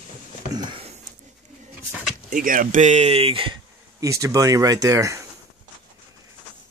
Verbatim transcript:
You got a big Easter bunny right there.